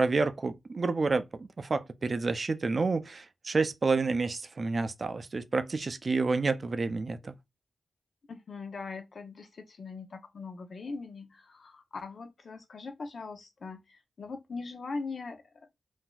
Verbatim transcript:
проверку, грубо говоря, по по факту перед защитой, ну, шесть с половиной месяцев у меня осталось. То есть практически его нету времени этого. Мгм. Да, это действительно не так много времени. А вот, э, скажи, пожалуйста, ну вот нежелание